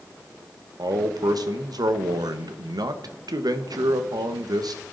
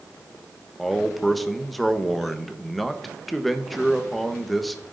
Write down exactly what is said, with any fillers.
All persons are warned not to venture upon this